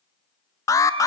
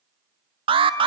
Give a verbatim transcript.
(no speech)